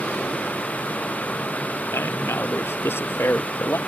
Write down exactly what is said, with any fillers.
And now there's just a ferry to the left.